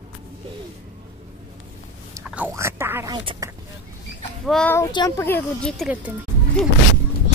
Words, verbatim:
Ох, таранчик. Вау, чем прыгал, где трепетно.